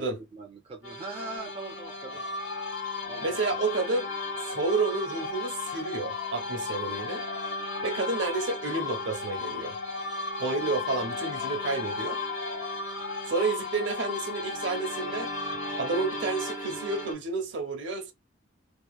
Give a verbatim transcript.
Kadın. Kadın. Ha, tamam tamam kadın. Mesela o kadın Sauron'un ruhunu sürüyor altmış seneliğine ve kadın neredeyse ölüm noktasına geliyor. Bayılıyor falan, bütün gücünü kaybediyor. Sonra Yüzüklerin Efendisi'nin ilk sahnesinde adamın bir tanesi kızıyor, kılıcını savuruyor.